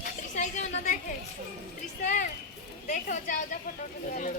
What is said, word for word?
देखो जाओ जा फोटो